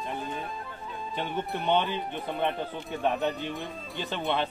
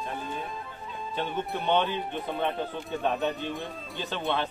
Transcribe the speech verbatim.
चंद्रगुप्त मौर्य जो सम्राट अशोक के दादाजी हुए, ये सब वहाँ